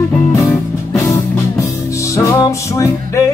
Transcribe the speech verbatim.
Some sweet day